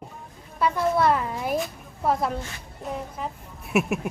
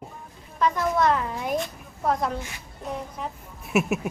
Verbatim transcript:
ปลาสวายปลอดสำเลยครับ